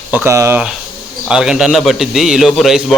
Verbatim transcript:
ఒక అరగంట అన్న పట్టిద్ది. ఈలోపు రైస్